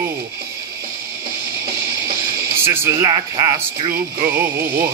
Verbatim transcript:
Sister Like has to go.